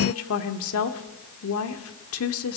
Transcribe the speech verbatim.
hostage for himself, wife, two sisters,